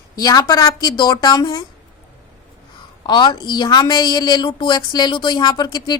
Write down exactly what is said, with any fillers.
यहाँ पर आपकी दो टर्म है और यहाँ मैं ये ले लूँ टू एक्स ले लूँ तो यहाँ पर कितनी